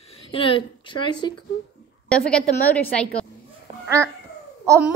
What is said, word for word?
And a tricycle. Don't forget the motorcycle. Uh, a